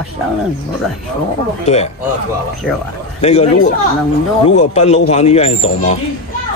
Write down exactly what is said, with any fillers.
商量出来说吧。对，是吧？那个如果如果搬楼房，你愿意走吗？